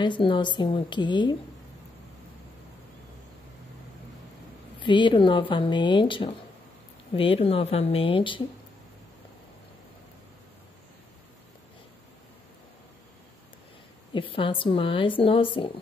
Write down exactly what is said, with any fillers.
Mais um nozinho aqui. Viro novamente, ó. Viro novamente. E faço mais nozinho.